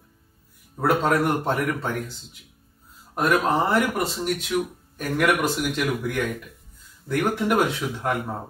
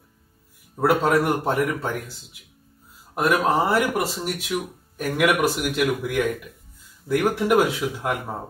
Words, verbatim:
ഇവിടെ പറയുന്നത് പലരും പരിഹസിച്ചു. അന്നേരം ആര് പ്രസംഗിച്ചു, എങ്ങനെ പ്രസംഗിച്ചാലും ഉപരിയായിട്ട് ദൈവത്തിന്റെ പരിശുദ്ധാത്മാവ്